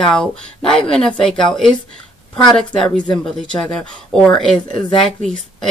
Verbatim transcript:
out, not even a fake out, it's products that resemble each other or is exactly